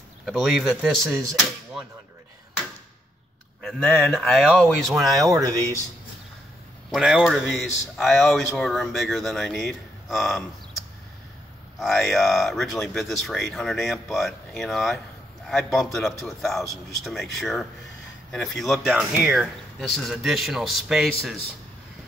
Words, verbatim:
I believe that this is a one hundred. And then I always, when I order these, when I order these, I always order them bigger than I need. Um, I uh, originally bid this for eight hundred amp, but you know, I, I bumped it up to a thousand just to make sure. And if you look down here, this is additional spaces